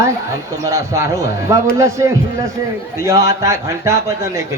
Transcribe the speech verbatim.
हम तुम्हारा सारू है बाबू लसे लसे तो यहाँ आता घंटा बजाने के